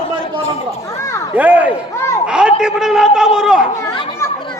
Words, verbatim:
மாதிரி போறோம். ஏய் ஆட்டி படங்களா தான் வரும்.